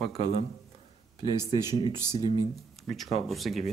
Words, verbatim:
Bakalım. PlayStation üç Slim'in güç kablosu gibi.